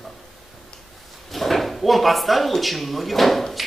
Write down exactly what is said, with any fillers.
Он подставил очень многих вопросов.